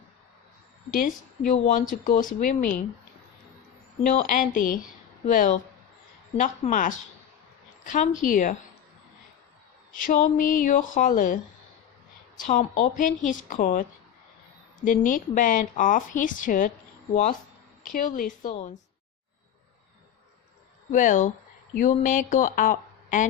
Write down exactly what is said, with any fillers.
Did you want to go swimming? No, Auntie. Well, not much. Come here. Show me your collar. Tom opened his coat. The neckband of his shirt was clearly sewn. Well, you may go out and